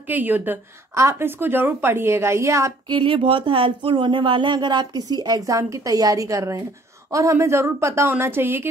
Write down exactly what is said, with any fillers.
के युद्ध, आप इसको जरूर पढ़िएगा। ये आपके लिए बहुत हेल्पफुल होने वाले हैं अगर आप किसी एग्जाम की तैयारी कर रहे हैं। और हमें जरूर पता होना चाहिए कि